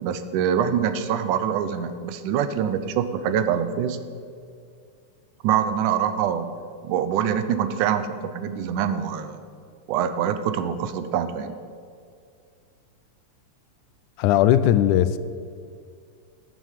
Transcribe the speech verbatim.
بس الواحد ما كانش الصراحه بعرضها قوي زمان، بس دلوقتي لما بقيت اشوف له حاجات على الفيس بقعد ان انا اقراها وبقول يا ريتني كنت فعلا شفت الحاجات دي زمان و... وقريت كتب والقصص بتاعته يعني. انا قريت ال